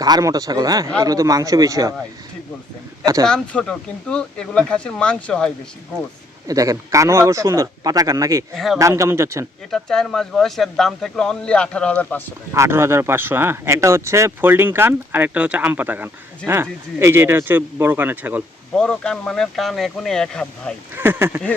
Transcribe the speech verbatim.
ধার মোটা ছাগল, হ্যাঁ এগুলো তো মাংস বেশি হয়। ঠিক বলছেন, আচ্ছা কান ছোট কিন্তু এগুলা খাসির মাংস হয় বেশি, গোস। এই দেখেন কানও আবার সুন্দর পাতা কান নাকি? দাম কেমন চাচ্ছেন? এটা চার মাস বয়স, এর দাম থাকলো অনলি আঠারো হাজার পাঁচশো টাকা। আঠারো হাজার পাঁচশো, হ্যাঁ। একটা হচ্ছে ফোল্ডিং কান আর একটা হচ্ছে আম পাতা কান, হ্যাঁ। এই যে এটা হচ্ছে বড় কানের ছাগল। বড় কান মানে কান এখনই এক হাত ভাই।